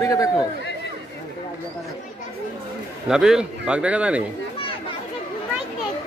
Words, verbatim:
দেখো নাবিল বাঘ দেখা যায়নি।